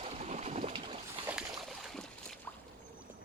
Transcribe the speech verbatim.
(no speech)